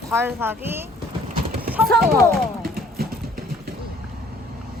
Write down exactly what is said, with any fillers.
과일 사기 성공! 성공!